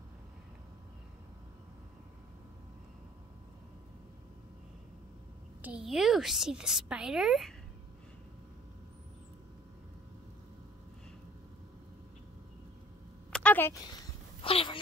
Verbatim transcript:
Do you see the spider? Okay, whatever.